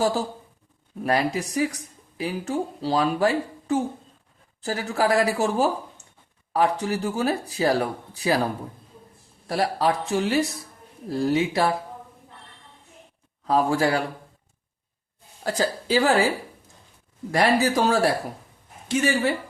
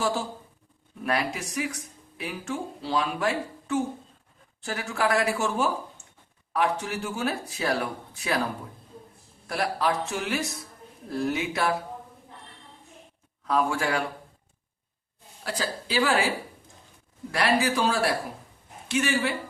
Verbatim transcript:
কত ninety six into one by two. সেটা একটু কাটাকাটি করবো, আটচল্লিশ দুগুণে ছিয়ানব্বই ছিয়ানব্বই তাহলে আটচল্লিশ লিটার। হ্যাঁ বোঝা গেল। আচ্ছা এবারে ধ্যান দিয়ে তোমরা দেখো কি দেখবে,